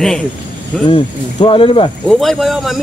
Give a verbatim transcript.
Nih. Hmm. Tuh ada nih, Bang. Oh, boy, boy, mami.